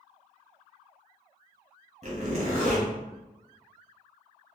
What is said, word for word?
(no speech)